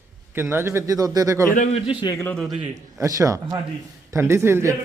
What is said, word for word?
ਕਿੰਨਾ ਜੀ ਵੀਰ ਜੀ ਦੁੱਧ ਇਹਦੇ ਕੋਲ? ਇਹਦਾ ਵੀਰ ਜੀ ਛੇ ਕਿਲੋ ਦੁੱਧ ਜੀ। ਅੱਛਾ ਹਾਂਜੀ। ਠੰਡੀ ਸੀਲ ਜੀ?